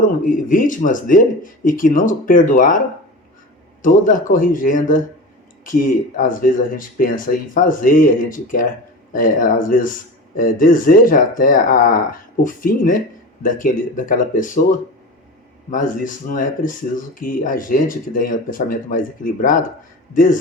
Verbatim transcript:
vítimas dele e que não perdoaram toda a corrigenda que às vezes a gente pensa em fazer, a gente quer, é, às vezes é, deseja até a, o fim, né, daquele, daquela pessoa, mas isso não é preciso que a gente que tenha um pensamento mais equilibrado deseje